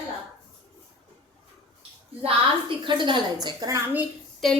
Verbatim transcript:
लाल तिखट घालायचं आहे, कारण आम्ही तेल